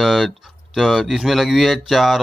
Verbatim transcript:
इसमें लगी हुई है चार